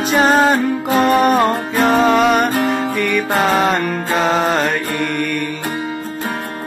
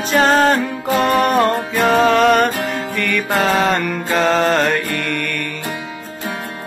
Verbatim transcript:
Chan có pian di ban kai